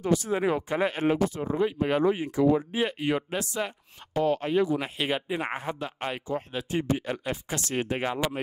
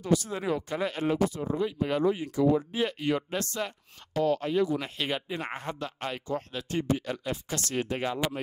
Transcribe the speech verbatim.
sidani oo kale lagu soo rogay magaalooyinka Wardhiya iyo Dhesa oo ayaguna xiga dhinaca hadda ay kooxda T B L F ka sii dagaalamay